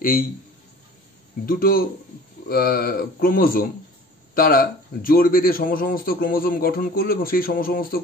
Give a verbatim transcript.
এই দুটো ক্রোমোজোম তারা জোর বেঁধে সমসমস্ত ক্রোমোজোম গঠন করলো এবং সেই সমসমস্ত